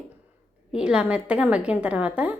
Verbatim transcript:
ఇలా మెత్తగా మగ్గిన తర్వాత